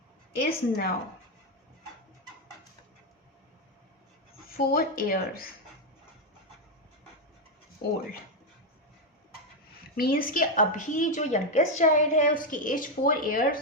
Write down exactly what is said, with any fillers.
is now four years old. Means कि अभी जो यंगेस्ट चाइल्ड है उसकी एज फोर ईयर्स